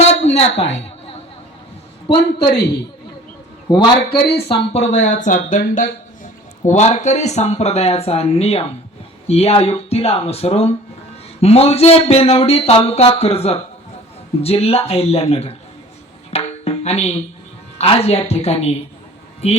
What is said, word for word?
ज्ञात आहे, पण तरीही वारकरी संप्रदायाचा दंडक, वारकरी संप्रदायाचा नियम या युक्तीला अनुसरून मौजे बेनवडी तालुका कर्जत जिल्हा अहिल्यानगर आणि आज या ठिकाणी